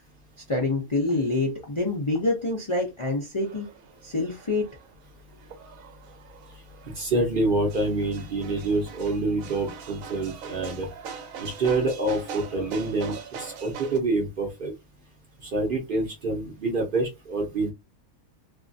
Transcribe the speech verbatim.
studying till late, then bigger things like anxiety, self-hate. Exactly what I mean. Teenagers already doubt themselves, and instead of telling them it's okay to be imperfect, society tells them be the best or be